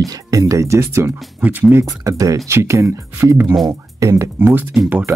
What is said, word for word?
and digestion, which makes the chicken feed more, and most important,